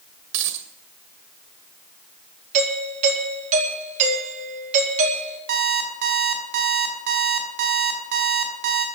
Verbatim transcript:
(no speech)